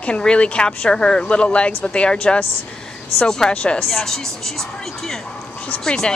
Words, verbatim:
can really capture her little legs, but they are just so she's, precious. Yeah, she's she's pretty cute. She's pretty she's dang.